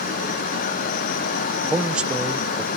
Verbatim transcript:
Cornerstone of